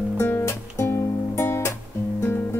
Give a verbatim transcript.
(no speech)